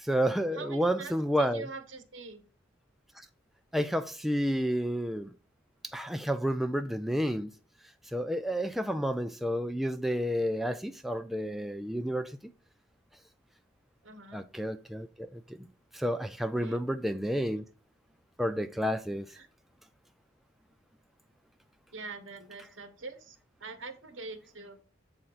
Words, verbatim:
So How many once in a times did you while, have to see? I have seen, I have remembered the names. So I, I have a moment. So use the A S I S or the university. Uh huh. Okay, okay, okay, okay. So I have remembered the name for the classes. Yeah, the the subjects. I I forget it too.